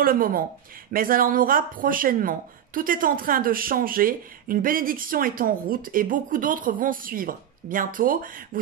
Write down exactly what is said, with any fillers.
pour le moment, mais elle en aura prochainement. Tout est en train de changer, une bénédiction est en route et beaucoup d'autres vont suivre. Bientôt, vous